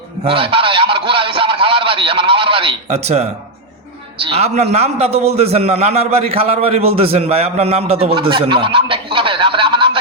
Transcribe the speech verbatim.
গোড়ায় পাড়ায় আমার গোড়া হইছে আমার খালার বাড়ি আমার মামার বাড়ি। আচ্ছা আপনার নামটা তো বলতেছেন না, নানার বাড়ি খালার বাড়ি বলতেছেন ভাই, আপনার নামটা তো বলতেছেন না।